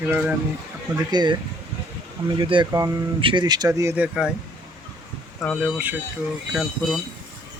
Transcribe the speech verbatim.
এভাবে আমি আপনাদেরকে আমি যদি এখন সিরিজটা দিয়ে দেখাই তাহলে অবশ্যই একটু খেয়াল করুন।